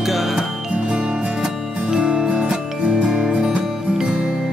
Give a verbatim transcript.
God.